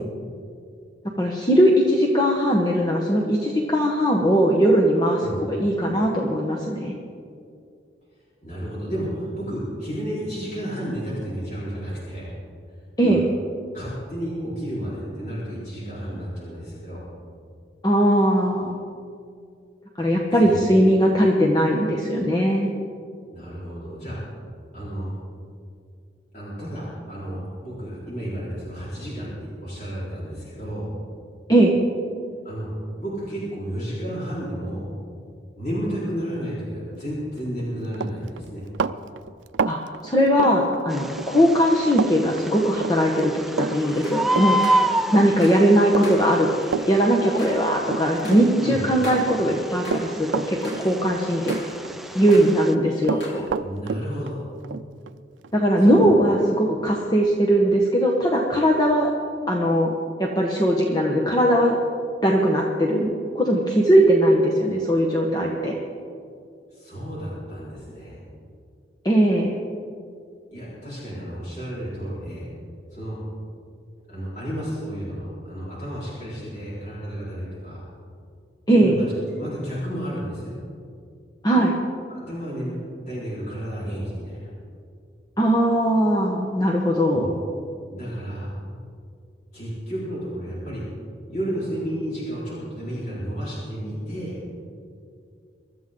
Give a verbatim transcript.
だから昼いちじかんはん寝るなら、そのいちじかんはんを夜に回す方がいいかなと思いますね。ええ。ああ、だからやっぱり睡眠が足りてないんですよね。ええ。あ、それは、あの、交感神経がすごく働いてる時だと思うんですよ。もう、何かやれないことがある、やらなきゃこれはとか、日中考えることがいっぱいあったりすると、結構交感神経優位になるんですよ。だから脳はすごく活性してるんですけど、ただ体は、あの、やっぱり正直なので、体はだるくなってることに気づいてないんですよね、そういう状態って。ええ、ええ、はい。ああ、なるほど。